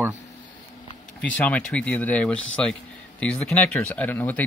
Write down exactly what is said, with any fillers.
If you saw my tweet the other day, it was just like, these are the connectors. I don't know what they